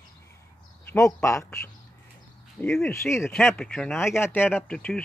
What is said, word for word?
smoke box. You can see the temperature now. I got that up to two